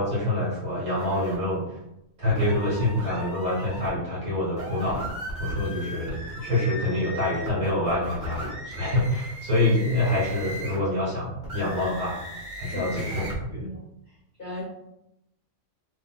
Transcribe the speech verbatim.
自身来说，养猫有没有它给我的幸福感有没有完全大于它给我的苦恼？我说就是确实肯定有大于，但没有完全大于，所以所以还是如果你要想养猫的话，还是要谨慎考虑。